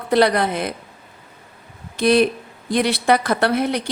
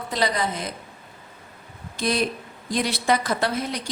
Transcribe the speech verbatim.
वक्त लगा है कि ये रिश्ता ख़त्म है, लेकिन